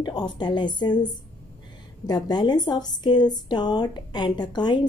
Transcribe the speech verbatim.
of the lessons, the balance of skills taught and the kind